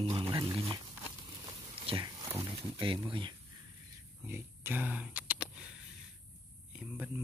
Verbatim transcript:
ngon lành cả nhà. Chà, con này cũng êm quá cả nhà. Vậy cha em bánh